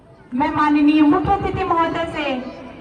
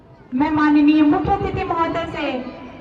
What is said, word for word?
मैं माननीय मुख्य अतिथि महोदय से